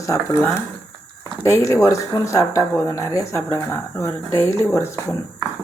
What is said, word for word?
சாப்பிட்லாம். டெய்லி ஒரு ஸ்பூன் சாப்பிட்டா போதும், நிறைய சாப்பிட வேணாம். ஒரு டெய்லி ஒரு ஸ்பூன்